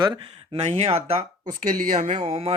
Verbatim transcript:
नहीं आता, उसके लिए हमें ओम